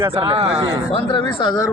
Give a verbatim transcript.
पंधरा वीस हजार